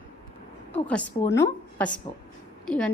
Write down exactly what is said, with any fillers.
ఒక స్పూను పసుపు ఇవన్నీ